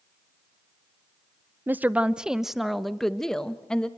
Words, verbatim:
Mister Bonteen snarled a good deal, and the